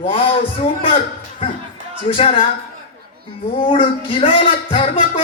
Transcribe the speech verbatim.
Wow super. చూశారా, మూడు కిలోల థర్మోకోల్